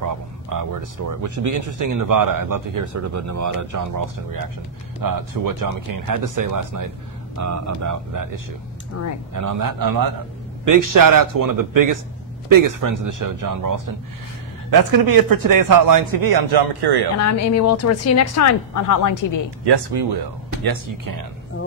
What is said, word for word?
problem, uh, where to store it, which would be interesting in Nevada. I'd love to hear sort of a Nevada John Ralston reaction uh, to what John McCain had to say last night uh, about that issue. All right. And on that, on that, big shout out to one of the biggest, biggest friends of the show, John Ralston. That's going to be it for today's Hotline T V. I'm John Mercurio. And I'm Amy Wolters. See you next time on Hotline T V. Yes, we will. Yes, you can.